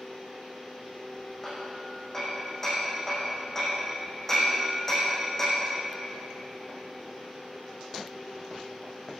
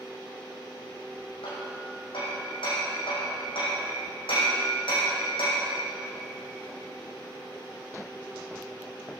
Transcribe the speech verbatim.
(no speech)